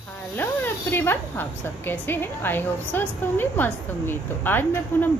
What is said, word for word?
Hello everyone, आप सब कैसे हैं? आई होप स्वस्थ होंगे, मस्त होंगे। तो आज मैं पूनम